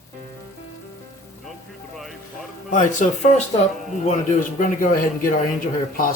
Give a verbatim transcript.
Alright, so first up we want to do is we're going to go ahead and get our angel hair pasta.